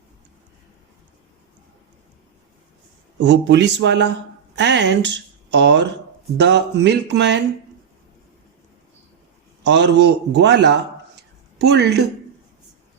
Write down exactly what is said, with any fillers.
वो पुलिस वाला एंड और द मिल्कमैन और वो ग्वाला पुल्ड